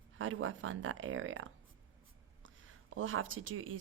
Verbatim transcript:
How do I find that area? All I have to do is